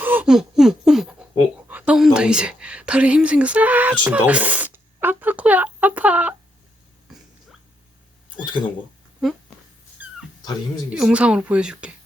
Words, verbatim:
어머 어머 어머. 어? 나온다, 나온다. 이제. 다리에 힘 생겼어. 아, 지금 나온다. 아파 코야 아파. 어떻게 나온 거야? 응? 다리에 힘 생겼어. 영상으로 보여줄게.